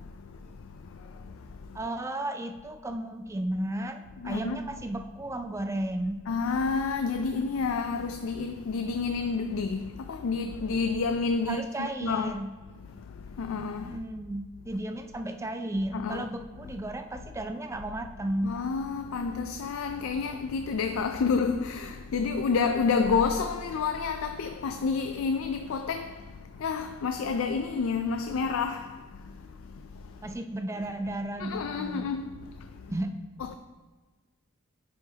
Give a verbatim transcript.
Oh, itu kemungkinan ayamnya masih beku kamu goreng. Ah, jadi ini ya harus di didinginin di apa? Di didiamin di harus cair. Uh -uh. Hmm, didiamin sampai cair. Uh -uh. Kalau beku digoreng pasti dalamnya nggak mau mateng. Ah, pantesan kayaknya gitu deh Kak dulu. Jadi udah udah gosong nih luarnya, tapi pas di ini dipotek ya masih ada ininya, masih merah. Masih berdarah-darah gitu. Oh,